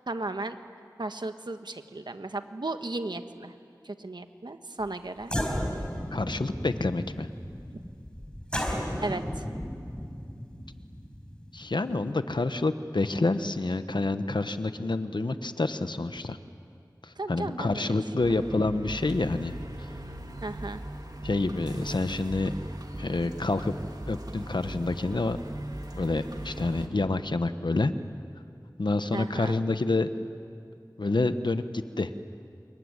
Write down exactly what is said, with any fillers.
Tamamen karşılıksız bir şekilde. Mesela bu iyi niyet mi? Kötü niyet mi? Sana göre. Karşılık beklemek mi? Evet. Yani onu da karşılık beklersin ya. Yani karşındakinden de duymak istersen sonuçta. Tabii hani canım. Bu karşılıklı yapılan bir şey ya hani. Hı hı. Şey gibi sen şimdi e, kalkıp öptün karşındakini ama böyle işte hani yanak yanak böyle. Ondan sonra hı hı. karşındaki de böyle dönüp gitti.